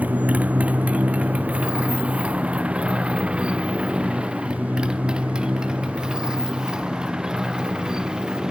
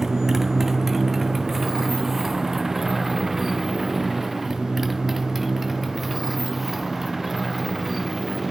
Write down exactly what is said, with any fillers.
(no speech)